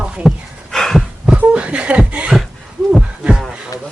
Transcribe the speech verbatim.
Okay.